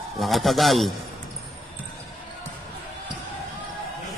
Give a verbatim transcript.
Nakatagal.